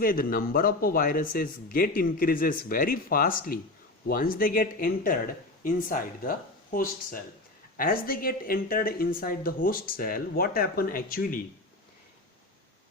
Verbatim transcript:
the number of viruses get increases very fastly once they get entered inside the host cell. As they get entered inside the host cell, what happen actually?